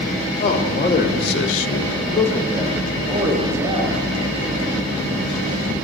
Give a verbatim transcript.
Oh, mother, says she. Look at that. Oh, yeah.